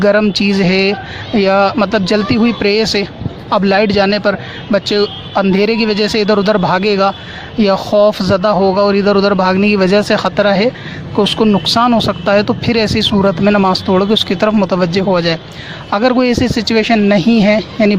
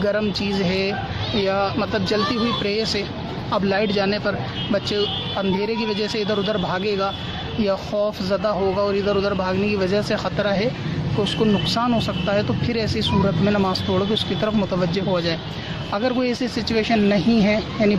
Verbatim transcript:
गर्म चीज़ है या मतलब जलती हुई प्रेस है, अब लाइट जाने पर बच्चे अंधेरे की वजह से इधर उधर भागेगा या खौफ ज़दा होगा और इधर उधर भागने की वजह से ख़तरा है कि उसको नुकसान हो सकता है, तो फिर ऐसी सूरत में नमाज़ तोड़ के उसकी तरफ मुतवज्जे हो जाए। अगर कोई ऐसी सिचुएशन नहीं है, यानी